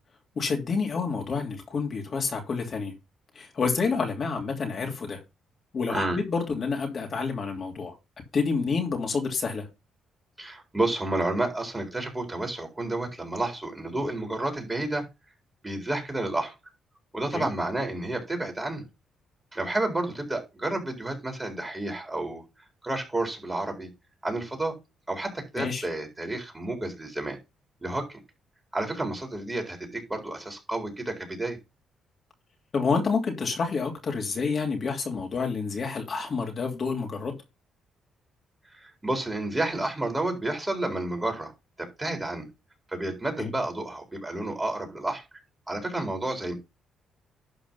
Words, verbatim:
وشدني أوي موضوع إن الكون بيتوسع كل ثانية، هو إزاي العلماء عامةً عرفوا ده؟ ولو إمم. حبيت برضه إن أنا أبدأ أتعلم عن الموضوع، أبتدي منين بمصادر سهلة؟ بُص، هم العلماء أصلًا اكتشفوا توسُّع الكون دوّة لمّا لاحظوا إن ضوء المجرات البعيدة بيتزاح كده للأحمر، وده طبعًا أوكي. معناه إن هي بتبعد عنّه. لو حابب برضه تبدأ، جرّب فيديوهات مثلًا دحّيح أو crash course بالعربي عن الفضاء، أو حتى كتاب ماشي. آه، تاريخ موجز للزمان لهوكينج. على فكرة المصادر ديّة هتدّيك برضه أساس قوي كده كبداية. طب هو أنت ممكن تشرح لي أكتر إزاي يعني بيحصل موضوع الانزياح الأحمر ده في ضوء المجرات؟ بُص، الانزياح الأحمر دوّة بيحصل لمّا المجرة تبتعد عنه، فبيتمدد أوكي. بقى ضوءها وبيبقى لونه أقرب للأحمر. على فكرة الموضوع زي